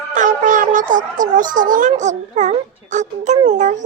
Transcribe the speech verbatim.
তারপরে আমরা কেকটি বসিয়ে দিলাম এবং একদম লো